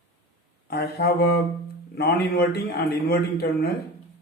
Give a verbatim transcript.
I have a non-inverting and inverting terminal.